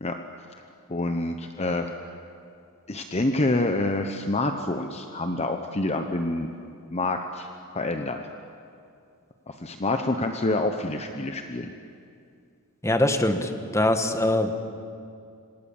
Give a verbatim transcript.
Ja. Und, äh, ich denke, äh, Smartphones haben da auch viel am im Markt verändert. Auf'm Smartphone kannst du ja auch viele Spiele spielen. Ja, das stimmt. Das, äh